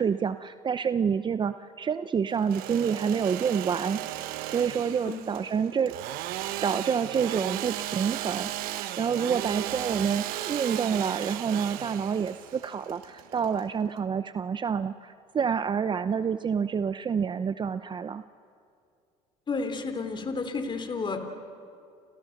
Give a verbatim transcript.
睡觉，但是你这个身体上的精力还没有用完，所以说就导成这导致了这种不平衡。然后如果白天我们运动了，然后呢大脑也思考了，到晚上躺在床上呢，自然而然的就进入这个睡眠的状态了。对，是的，你说的确实是我